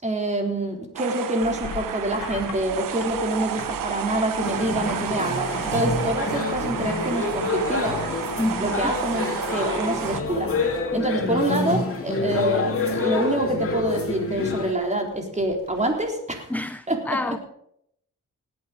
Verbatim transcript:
eh, qué es lo que no soporto de la gente o qué es lo que no me gusta para nada que me digan o que me hagan. Entonces, todas estas interacciones conflictivas lo que hacen es que uno se descubra. Entonces, por un lado, eh, lo único que te puedo decir sobre la edad es que aguantes. Wow.